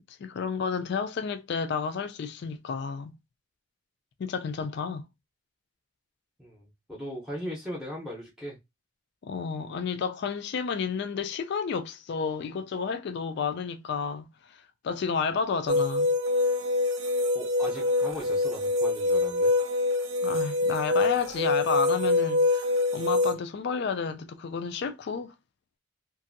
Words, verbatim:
그치, 그런 거는 대학생일 때 나가서 할 수 있으니까. 진짜 괜찮다. 음, 너도 관심 있으면 내가 한번 알려줄게. 어, 아니, 나 관심은 있는데 시간이 없어. 이것저것 할 게 너무 많으니까. 나 지금 알바도 하잖아. 어, 아직 하고 있었어? 나는 그만둔 줄 알았는데. 아, 나 알바 해야지. 알바 안 하면은 엄마 아빠한테 손 벌려야 되는데 또 그거는 싫고.